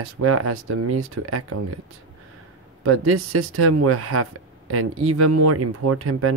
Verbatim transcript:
as well as the means to act on it. But this system will have an even more important benefit